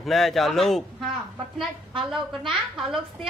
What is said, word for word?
nè chào Luke ha bật này hello con ná hello